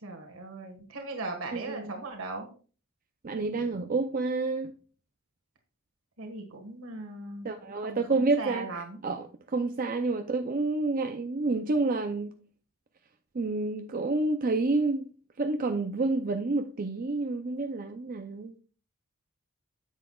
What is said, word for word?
Trời ơi! Thế bây giờ bạn ấy là sống ở đâu? Bạn ấy đang ở Úc á. Thế thì cũng, ơ, Trời ơi, tôi không không không biết xa ra lắm. ờ, không xa nhưng mà tôi cũng ngại, nhìn chung là, ừm, cũng thấy vẫn còn vương vấn một tí nhưng mà không biết làm nào.